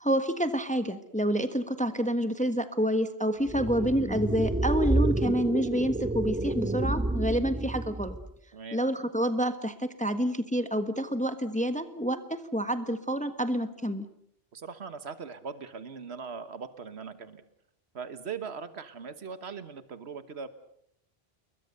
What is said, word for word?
هو في كذا حاجة، لو لقيت القطع كده مش بتلزق كويس أو في فجوة بين الأجزاء أو اللون كمان مش بيمسك وبيسيح بسرعة غالبًا في حاجة غلط، تمام. لو الخطوات بقى بتحتاج تعديل كتير أو بتاخد وقت زيادة وقف وعدل فورًا قبل ما تكمل. بصراحة أنا ساعات الإحباط بيخلّيني إن أنا أبطّل إن أنا أكمّل، فإزاي بقى أرجّع حماسي وأتعلّم من التجربة كده؟